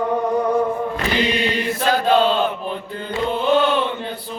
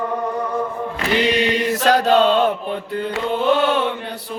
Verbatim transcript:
ही सदा पुत्रों में